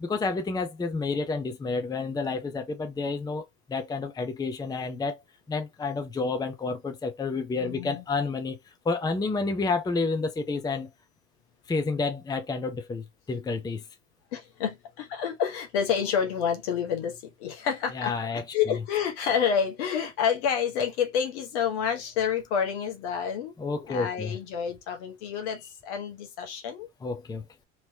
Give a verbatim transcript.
because everything has this merit and dismerit. When the life is happy, but there is no that kind of education and that that kind of job and corporate sector we- where we can earn money. For earning money we have to live in the cities and facing that that kind of diffi- difficulties. That's why in short, you want to live in the city. Yeah, actually. All right. Okay, Saiki, thank you so much. The recording is done. Okay, I okay. enjoyed talking to you. Let's end this session. Okay, okay.